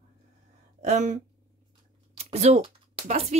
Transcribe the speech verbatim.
Ähm, so, was wir